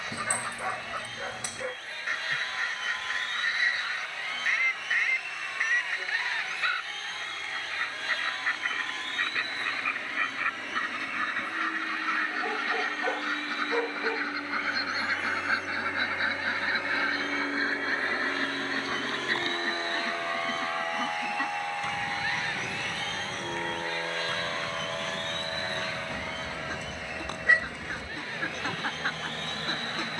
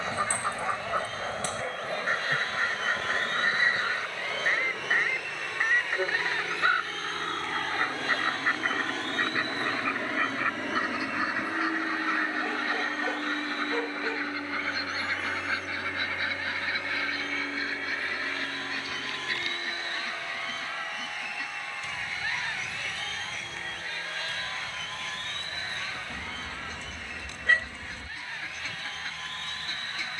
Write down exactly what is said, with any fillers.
(no speech)